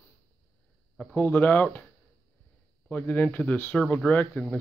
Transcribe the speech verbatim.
I pulled it out, plugged it into the servo direct, and